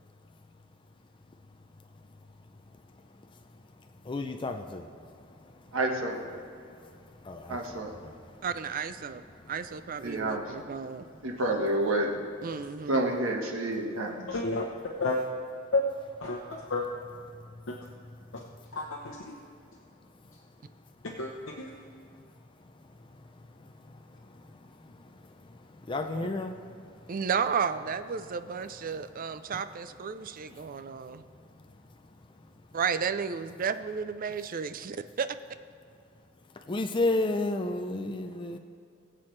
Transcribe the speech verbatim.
Who are you talking to? I S O. Oh, I S O. Talking to I S O. I S O probably. Yeah, he probably away. Mm-hmm. Something he had said. Y'all can hear him? No, that was a bunch of um, chop and screw shit going on. Right, that nigga was definitely in the Matrix. We said.